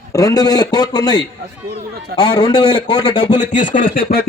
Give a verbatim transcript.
రెండు వేల కోట్లు ఉన్నాయి. ఆ రెండు వేల కోట్ల డబ్బులు తీసుకొని వస్తే ప్రతి